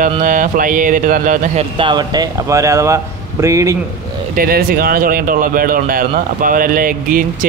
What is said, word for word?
ഒന്ന് ഫ്ലൈ ചെയ്തിട്ട് നല്ല ഒന്ന് ഹെൽത്ത് ആവട്ടെ. അപ്പോൾ അവർ അഥവാ ബ്രീഡിങ് ടെൻഡൻസി കാണിച്ചു തുടങ്ങിയിട്ടുള്ള ബേഡുകളുണ്ടായിരുന്നു. അപ്പോൾ അവരെല്ലാം എഗ്ഗിങ്